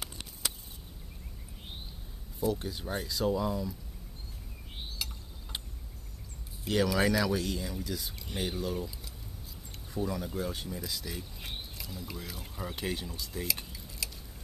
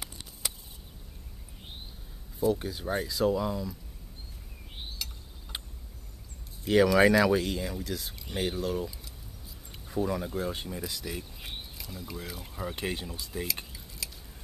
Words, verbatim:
focus, right? So um yeah, right now we're eating. We just made a little food on the grill. She made a steak on the grill, her occasional steak.